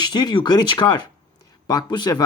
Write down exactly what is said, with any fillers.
yukarı çıkar. Bak bu sefer